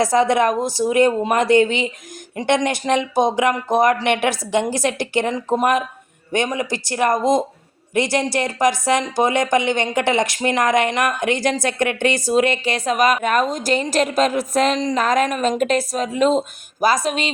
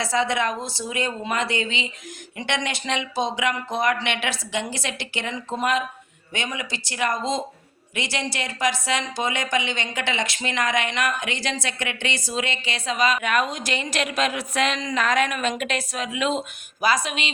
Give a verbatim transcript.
Prasadarao, Surya Umadevi, international programme coordinators Gangisetty Kiran Kumar, Vemula పిచ్చిరావు, region chairperson Polepally Venkata Lakshminarayana, reason secretary Surya Keshava Rao, Jain chairperson Narayana Venkateswarlu, Vasavi